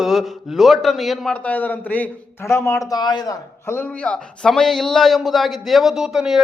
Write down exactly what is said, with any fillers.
ಲೋಟನ್ನು ಏನು ಮಾಡ್ತಾ ಇದ್ದಾರಂತ್ರಿ, ತಡ ಮಾಡ್ತಾ ಇದ್ದಾರೆ. ಹಲ್ಲೆಲೂಯಾ. ಸಮಯ ಇಲ್ಲ ಎಂಬುದಾಗಿ ದೇವದೂತನು